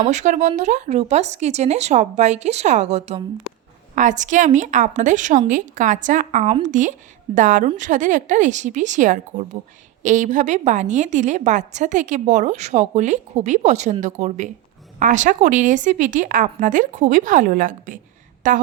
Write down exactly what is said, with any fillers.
নমস্কার বন্ধুরা, রূপাস কিচেনে সবাইকে স্বাগতম। আজকে আমি আপনাদের সঙ্গে কাঁচা আম দিয়ে দারুণ স্বাদের একটা রেসিপি শেয়ার করব। এইভাবে বানিয়ে দিলে বাচ্চা থেকে বড় সকলেই খুবই পছন্দ করবে। আশা করি রেসিপিটি আপনাদের খুবই ভালো লাগবে।